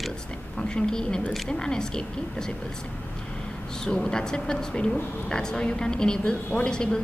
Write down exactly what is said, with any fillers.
them. Function key enables them and escape key disables them. So that's it for this video. That's how you can enable or disable